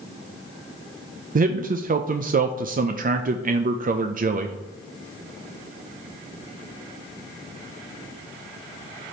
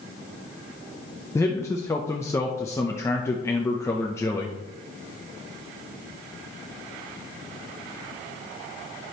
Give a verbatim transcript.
The hypnotist helped himself to some attractive amber-colored jelly.